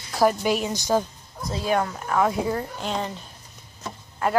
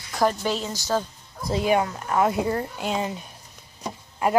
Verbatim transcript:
cut bait and stuff. So yeah, I'm out here and I got